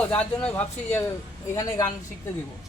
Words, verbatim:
যার জন্য ভাবছি যে এখানে গান শিখতে দিব।